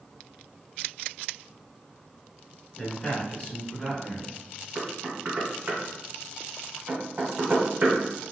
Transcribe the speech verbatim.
Then that is into that area.